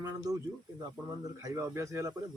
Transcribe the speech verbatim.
मान दौचु कि आपण मान खाइबा अभ्यास होला